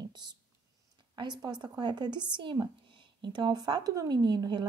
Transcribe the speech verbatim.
A resposta correta é de cima. Então, ao fato do menino relatar